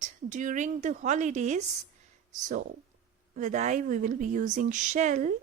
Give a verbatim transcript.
during the holidays. So with I we will be using shall,